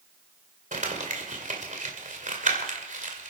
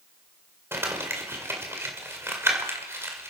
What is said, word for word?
(no speech)